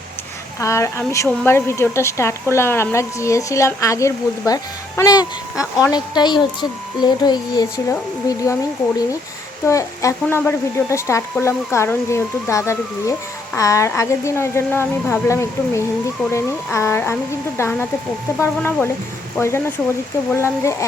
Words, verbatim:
আর আমি সোমবার ভিডিওটা স্টার্ট করলাম, আর আমরা গিয়েছিলাম আগের বুধবার, মানে অনেকটাই হচ্ছে লেট হয়ে গিয়েছিল, ভিডিও আমি করিনি। তো এখন আবার ভিডিওটা স্টার্ট করলাম, কারণ যেহেতু দাদার বিয়ে, আর আগের দিন ওই জন্য আমি ভাবলাম একটু মেহেন্দি করে নিই। আর আমি কিন্তু ডান হাতে পড়তে পারবো না বলে ওই জন্য শুভজিৎকে বললাম যে